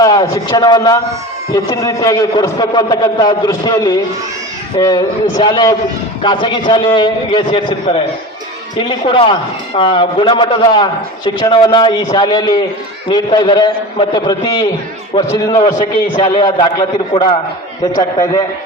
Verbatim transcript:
ಶಿಕ್ಷಣವನ್ನ ಹೆಚ್ಚಿನ ರೀತಿಯಾಗಿ ಕೊಡಿಸ್ಬೇಕು ಅಂತಕ್ಕಂಥ ದೃಷ್ಟಿಯಲ್ಲಿ ಶಾಲೆ ಖಾಸಗಿ ಶಾಲೆಗೆ ಸೇರಿಸಿರ್ತಾರೆ. ಇಲ್ಲಿ ಕೂಡ ಗುಣಮಟ್ಟದ ಶಿಕ್ಷಣವನ್ನ ಈ ಶಾಲೆಯಲ್ಲಿ ನೀಡ್ತಾ ಇದ್ದಾರೆ. ಮತ್ತೆ ಪ್ರತಿ ವರ್ಷದಿಂದ ವರ್ಷಕ್ಕೆ ಈ ಶಾಲೆಯ ದಾಖಲಾತಿ ಕೂಡ ಹೆಚ್ಚಾಗ್ತಾ ಇದೆ.